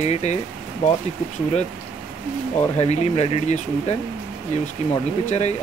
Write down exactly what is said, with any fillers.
Rate है, बहुत ही खूबसूरत और हैवीली एम्ब्रॉयडर्ड ये सूट है। ये उसकी मॉडल पिक्चर है।